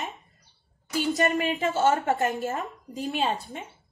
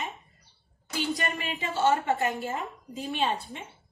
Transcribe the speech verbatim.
तीन चार मिनट तक और पकाएंगे हम धीमी आंच में।